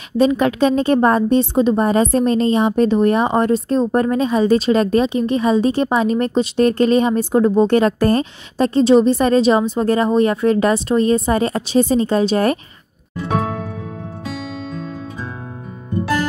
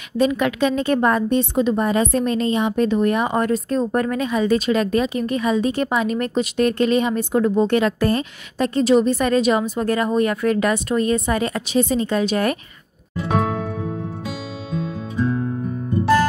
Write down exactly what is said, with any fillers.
Then cut करने के बाद भी इसको दोबारा से मैंने यहाँ पे धोया और उसके ऊपर मैंने हल्दी छिड़क दिया, क्योंकि हल्दी के पानी में कुछ देर के लिए हम इसको डुबो के रखते हैं ताकि जो भी सारे जर्म्स वगैरह हो या फिर डस्ट हो ये सारे अच्छे से निकल जाए।